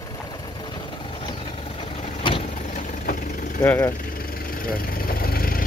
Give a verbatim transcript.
Yeah, yeah, yeah.